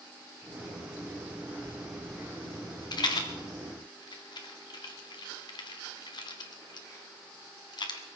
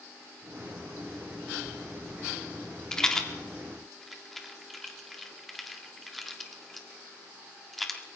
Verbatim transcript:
(no speech)